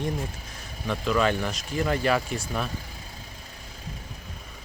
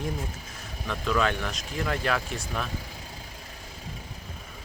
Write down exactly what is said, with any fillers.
Натуральна шкіра якісна.